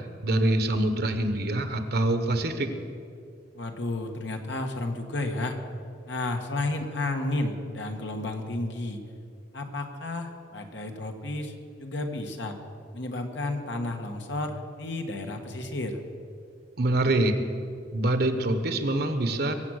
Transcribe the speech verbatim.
dari Samudra Hindia atau Pasifik. Waduh, ternyata serem juga ya. Nah, selain angin dan gelombang tinggi, apakah badai tropis juga bisa menyebabkan tanah longsor di daerah pesisir? Menarik, badai tropis memang bisa